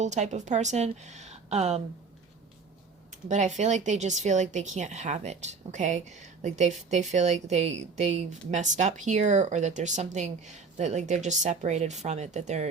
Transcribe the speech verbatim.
type of person. Um, but I feel like they just feel like they can't have it, okay? Like they they feel like they, they've messed up here, or that there's something that like they're just separated from it, that they're